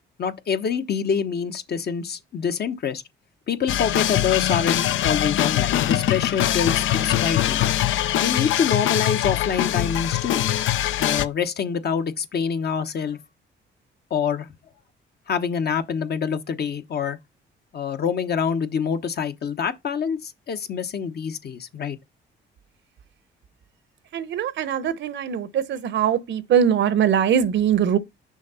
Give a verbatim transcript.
Not every delay means disin- disinterest. People forget others aren't always online. This pressure builds anxiety. We need to normalize offline timings too. Uh, resting without explaining ourselves, or having a nap in the middle of the day, or uh, roaming around with your motorcycle. That balance is missing these days, right? And you know, another thing I notice is how people normalize being rude.